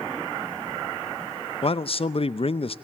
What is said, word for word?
Why don't somebody bring this